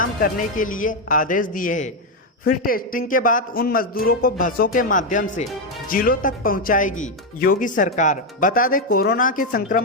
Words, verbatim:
काम करने के लिए आदेश दिए हैं। फिर टेस्टिंग के बाद उन मजदूरों को बसों के माध्यम से जिलों तक पहुंचाएगी योगी सरकार। बता दें, कोरोना के संक्रमण